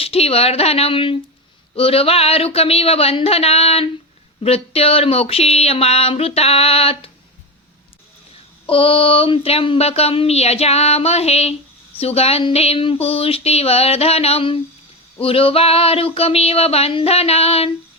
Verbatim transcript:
पुष्टिवर्धनम् उर्वारुकमिव बन्धनान् मृत्योर्मोक्षीयमामृतात्। ॐ त्र्यम्बकं यजामहे सुगन्धिं पुष्टिवर्धनम् उर्वारुकमिव बन्धनान्